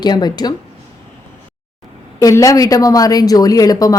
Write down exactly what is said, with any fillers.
ക്കാൻ പറ്റും. എല്ലാ വീട്ടമ്മമാരെയും ജോലി എളുപ്പമാക്കാൻ